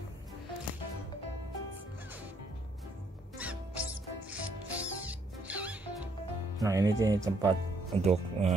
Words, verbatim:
Nah, ini nih tempat untuk